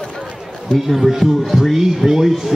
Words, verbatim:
Heat number two of three, boys.